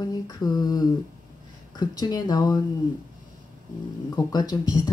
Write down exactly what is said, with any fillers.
그 극 중에 나온 것과 좀 비슷한